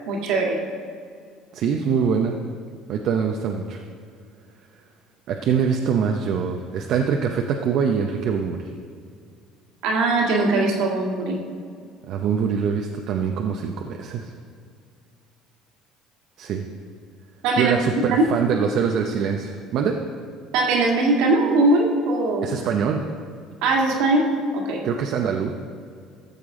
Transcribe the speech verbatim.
Muy chévere. Sí, es muy buena. Ahorita me gusta mucho. ¿A quién he visto más yo? Está entre Café Tacuba y Enrique Bunbury. Ah, yo nunca he visto a Bunbury. A Bunbury lo he visto también como cinco veces. Sí. Yo ¿También era es súper fan mexicano? de Los Héroes del Silencio. ¿Mande? ¿También es mexicano, Bunbury? Es O... español. Ah, es español. Ok. Creo que es andaluz.